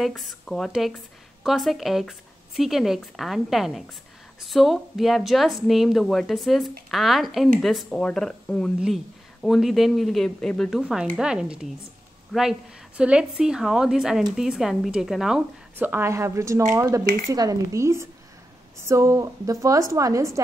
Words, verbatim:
x, cot x, cosec x, secant x and tan x. So we have just named the vertices and in this order only. Only then we will be able to find the identities. Right. So let's see how these identities can be taken out. So I have written all the basic identities. So the first one is